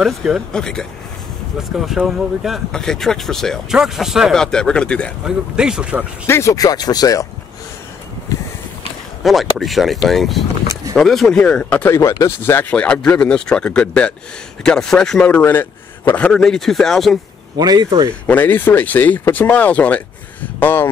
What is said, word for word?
But it's good. Okay, good. Let's go show them what we got. Okay, trucks for sale. Trucks for sale. How about that? We're going to do that. Diesel trucks for sale. Diesel trucks for sale. I like pretty shiny things. Now this one here, I'll tell you what, this is actually, I've driven this truck a good bit. It's got a fresh motor in it. What, one hundred eighty-two thousand? one eighty-three. one eighty-three, see? Put some miles on it. Um,